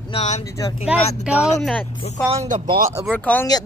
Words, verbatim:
No, I'm just joking. That's not the donuts. donuts. We're calling the ball. We're calling it